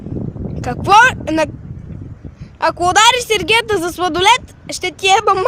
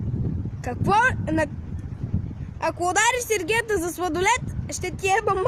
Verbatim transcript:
Какво? На... Ако удариш Сергеята за сладолет, ще ти е бама.